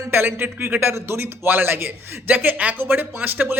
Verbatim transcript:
talented cricketer দনিত ওয়ালা লাগে, যাকে একেবারে পাঁচটা বলে